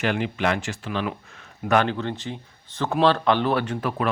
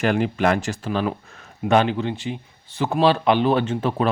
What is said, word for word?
తీసుకెళ్ళాలని plan చేస్తున్నాను. దాని గురించి సుకుమార్ అల్లు అర్జున్తో కూడా